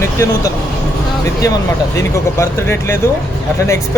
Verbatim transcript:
నిత్య నూతనం నిత్యం అన్నమాట. దీనికి ఒక బర్త్ డేట్ లేదు, అట్లనే ఎక్స్పైర్